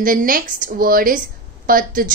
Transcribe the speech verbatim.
The next word is patjhad.